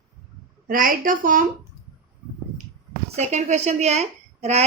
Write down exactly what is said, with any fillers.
Right the form. Second question दिया है.